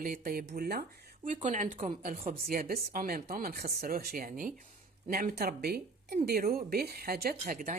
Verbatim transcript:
اللي يطيب، ولا ويكون عندكم الخبز يابس او ميم طون ما نخسروهش، يعني نعمة ربي نديرو به حاجات هكذا.